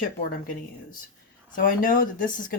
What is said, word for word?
chipboard I'm going to use. So I know that this is going